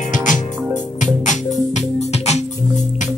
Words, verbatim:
(no speech)